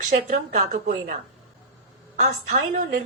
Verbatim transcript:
క్షేత్రం కాకపోయినా ఆ స్థాయిలో